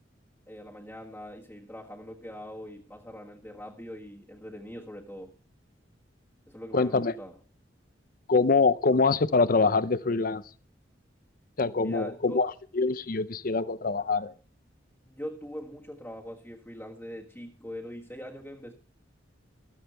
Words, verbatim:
eh, a la mañana y seguir trabajando en lo que hago y pasa realmente rápido y entretenido sobre todo. Eso es lo que más me Cuéntame, gusta. ¿cómo, cómo haces para trabajar de freelance? O sea, ¿cómo, Mira, cómo yo, haría yo si yo quisiera co- trabajar? yo tuve muchos trabajos así de freelance desde chico, de los dieciséis años que empecé